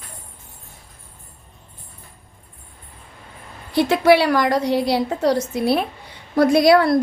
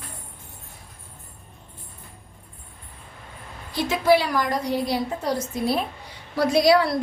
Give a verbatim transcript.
ಹಿತಕ್ ಬೇಳೆ ಮಾಡೋದು ಹೇಗೆ ಅಂತ ತೋರಿಸ್ತೀನಿ. ಮೊದಲಿಗೆ ಒಂದು